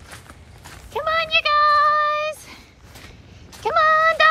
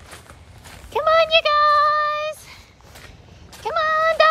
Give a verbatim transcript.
Come on, you guys. Come on,